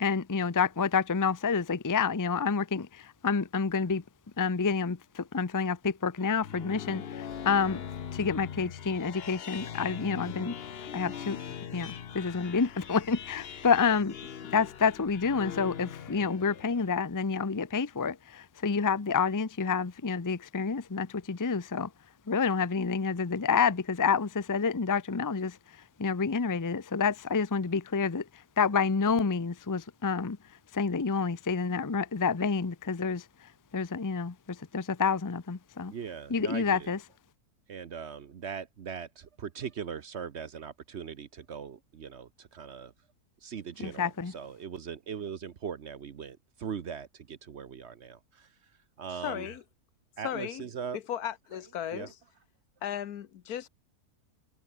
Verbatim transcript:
And, you know, doc, what Doctor Mel said is like, yeah, you know, I'm working, I'm I'm going to be um, beginning, I'm, I'm filling out paperwork now for admission um, to get my P H D in education. I, you know, I've been, I have two, yeah, this is going to be another one. But um, that's that's what we do. And so if, you know, we're paying that, then, yeah, we get paid for it. So you have the audience, you have, you know, the experience, and that's what you do. So I really don't have anything other than to add because Atlas has said it and Doctor Mel just, you know, reiterated it. So that's, I just wanted to be clear that that by no means was um, saying that you only stayed in that that vein, because there's, there's a, you know, there's a, there's a thousand of them. So yeah, you, no, you got this. And um, that that particular served as an opportunity to go, you know, to kind of see the general. Exactly. So it was an, it was important that we went through that to get to where we are now. Um, sorry, Atlas sorry. Is up. Before Atlas goes, yeah. um, just.